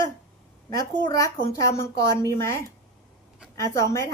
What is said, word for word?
นะคู่รักของชาวมังกรมีไหมอ่ะสองไม้